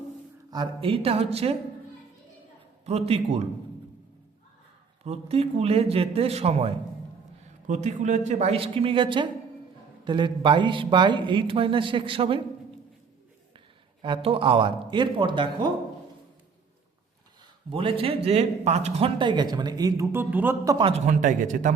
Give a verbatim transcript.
আর এইটা হচ্ছে প্রতিকূল। প্রতিকূলে যেতে সময়, প্রতিকূলে হচ্ছে বাইশ কিমি গেছে, তাহলে বাইশ বাই এইট মাইনাস এক্স হবে এত আওয়ার। এরপর দেখো বলেছে যে পাঁচ ঘন্টায় গেছে, মানে এই দুটো দূরত্ব পাঁচ ঘন্টায় গেছে।